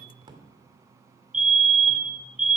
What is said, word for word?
(no speech)